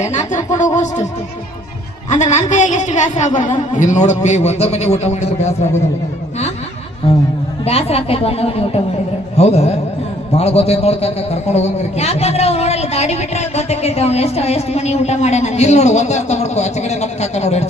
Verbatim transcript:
ನಾಲ್ಕು ಕರ್ಕೊಂಡು ಹೋಗೋಷ್ಟು ಅಂದ್ರೆ ನನ್ನ ಕೈಯಾಗ ಎಷ್ಟು ಬೇಸರ ಆಗ್ಬಾರ್ದ ಇಲ್ಲಿ ನೋಡಪ್ಪಿ ಒಂದ ಮನೆ ಊಟ ಮಾಡಿದ್ರೆ ಬೇಸರ ಆಗೋದಿಲ್ಲ ಬೇಸರ ಆಕೈತಿ ಒಂದ ಮನೆ ಊಟ ಮಾಡಿದ್ರೆ ಹೌದಾ ಬಾಳ ಗೊತ್ತೈತಿ ನೋಡ್ ಕಾಕ ಕರ್ಕೊಂಡು ಹೋಗಂಗ್ರಿ ಯಾಕಂದ್ರೆ ಅವ್ರು ನೋಡಲ್ಲ ದಾಡಿ ಬಿಟ್ರೆ ಗೊತ್ತೈತಿ ಅವ್ನು ಎಷ್ಟು ಎಷ್ಟು ಮನೆ ಊಟ ಮಾಡ್ಯಾನ ಇಲ್ಲಿ ನೋಡು ಒಂದ ಅರ್ಥ ಮಾಡ್ಕೋ ಆಚೆ ಕಡೆ ನಮ್ಮ ಕಾಕ ನೋಡಿ